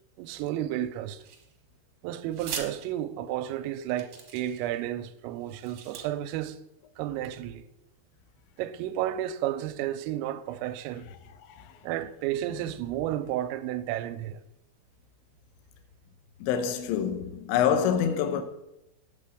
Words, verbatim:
and slowly build trust. Once people trust you, opportunities like paid guidance, promotions, or services come naturally. The key point is consistency, not perfection, and patience is more important than talent here. That's true. I also think about